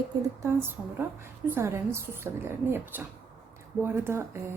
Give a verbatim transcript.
ekledikten sonra üzerlerine süslemelerini yapacağım. Bu arada e,